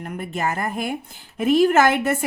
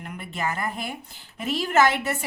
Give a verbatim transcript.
number ग्यारह है rewrite the